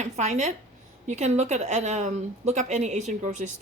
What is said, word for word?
Can't find it, you can look at, at um look up any Asian grocery store.